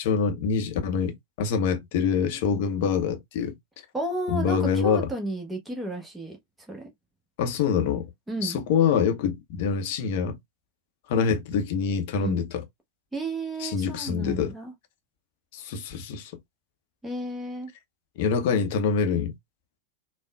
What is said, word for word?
ちょうどにじあの、朝もやってる将軍バーガーっていうハンああ、なバーんか京ガー屋は、都にできるらしい、それ。あ、そうなの。うん。そこはよく、あの深夜腹減った時に頼んでた。ええ、新宿そう住んでた。なんだ。そうそうそうそう。ええ、夜中に頼めるんよ。